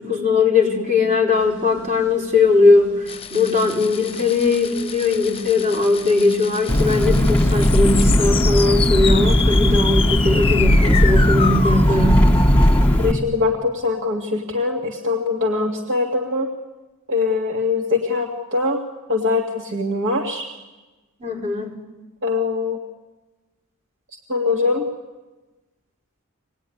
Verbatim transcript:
uzun olabilir çünkü genelde Avrupa aktarması şey oluyor. Buradan İngiltere'ye gidiyor, İngiltere'den Avrupa'ya geçiyorlar. Bence çok saçma bir saat falan sürüyor ama tabii daha ucuz olabilir. Neyse bakalım bir bakalım. Ve şimdi baktım sen konuşurken İstanbul'dan Amsterdam'a e, önümüzdeki hafta pazartesi günü var. Hı hı. E, sanırım